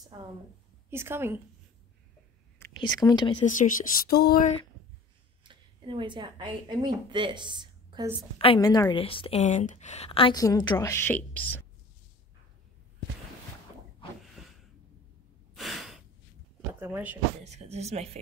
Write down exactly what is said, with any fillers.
Um, he's coming. He's coming to my sister's store. Anyways, yeah, I, I made this because I'm an artist and I can draw shapes. Look, I want to show you this because this is my favorite.